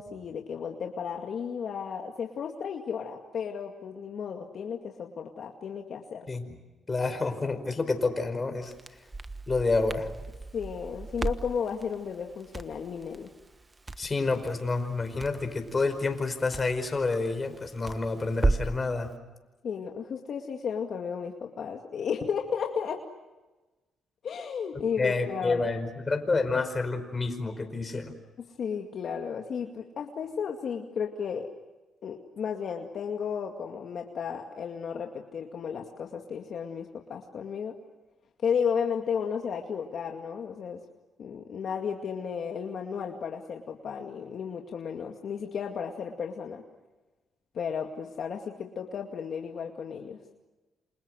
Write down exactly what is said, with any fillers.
sí, de que voltee para arriba, se frustra y llora, pero, pues, ni modo, tiene que soportar, tiene que hacerlo. Sí, claro, es lo que toca, ¿no? Es lo de ahora. Sí, si no, ¿cómo va a ser un bebé funcional, mi nene? Sí, no, pues no. Imagínate que todo el tiempo estás ahí sobre ella, pues no, no va a aprender a hacer nada. Sí, no, justo eso hicieron conmigo mis papás. Y, y pues Eh, qué nada. bueno, se trata de no hacer lo mismo que te hicieron. Sí, claro, sí, pues, hasta eso sí creo que mm, más bien tengo como meta el no repetir como las cosas que hicieron mis papás conmigo. Que digo, obviamente uno se va a equivocar, ¿no? O sea, es- mm, nadie tiene el manual para ser papá, ni, ni mucho menos, ni siquiera para ser persona. Pero pues ahora sí que toca aprender igual con ellos.